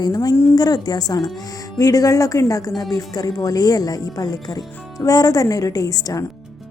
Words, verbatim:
പറയുന്നത് ഭയങ്കര വ്യത്യാസമാണ്. വീടുകളിലൊക്കെ ഉണ്ടാക്കുന്ന ബീഫ് കറി പോലെയല്ല ഈ പള്ളിക്കറി, വേറെ തന്നെ ഒരു ടേസ്റ്റാണ്.